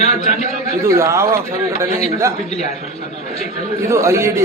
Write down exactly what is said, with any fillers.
ಇದು ಯಾವ ಸಂಘಟನೆಯಿಂದ ಇದು ಐ ಇ ಡಿ